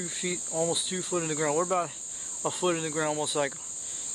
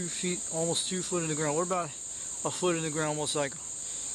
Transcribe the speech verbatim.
two feet, almost two foot in the ground. We're about a foot in the ground, most likely.